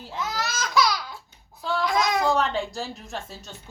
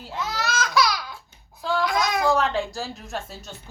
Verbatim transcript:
So first forward, I joined Ruta Central School.